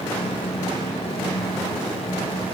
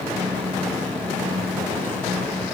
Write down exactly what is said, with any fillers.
(no speech)